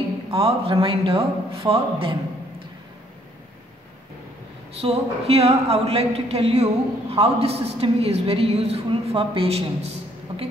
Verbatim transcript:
or reminder for them. So here I would like to tell you how this system is very useful for patients. Okay.